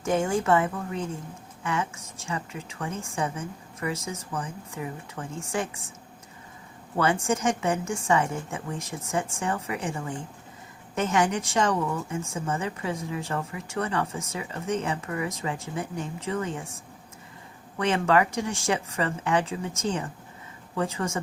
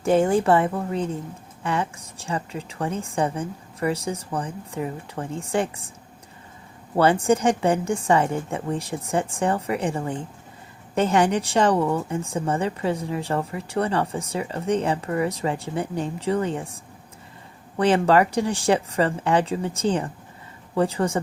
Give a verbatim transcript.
Daily Bible Reading, Acts chapter twenty-seven, verses one through twenty-six. Once it had been decided that we should set sail for Italy, they handed Shaul and some other prisoners over to an officer of the emperor's regiment named Julius. We embarked in a ship from Adramyttium, which was